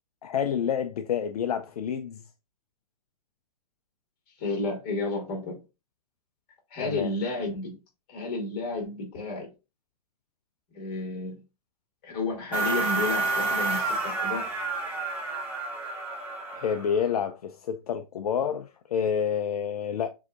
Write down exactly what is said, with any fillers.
هل اللاعب بتاعي بيلعب في ليدز؟ إيه، لا، إجابة خاطئة. هل تمام. اللاعب بت... هل اللاعب بتاعي آه، هو حاليا بيلعب في واحدة من الستة الكبار؟ آه، بيلعب في الستة الكبار؟ آه لا.